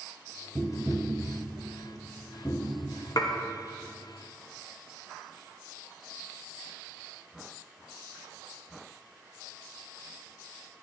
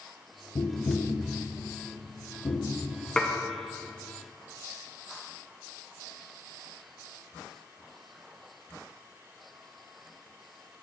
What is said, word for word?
(no speech)